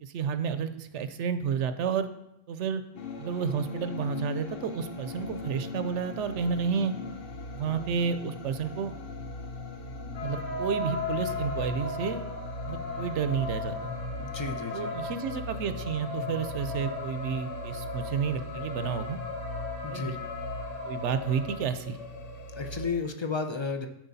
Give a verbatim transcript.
किसी हाथ में अगर किसी का एक्सीडेंट हो जाता है और तो फिर अगर वो हॉस्पिटल पहुँचा देता तो उस पर्सन को फरिश्ता बोला जाता और कहीं न कहीं वहाँ पे उस पर्सन को मतलब कोई भी पुलिस इंक्वायरी से मतलब कोई डर नहीं रह जाता। जी, जी, तो जी। ये चीज़ें काफ़ी अच्छी हैं, तो फिर इस वजह से कोई भी केस मुझे नहीं लगता कि बना होगा। जी। कोई बात हुई थी क्या ऐसी? एक्चुअली उसके बाद अ